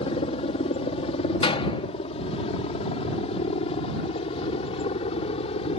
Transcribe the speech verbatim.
(no speech)